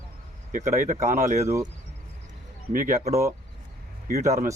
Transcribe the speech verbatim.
ఇక్కడైతే కానా లేదు, మీకు ఎక్కడో ఈ టర్మ్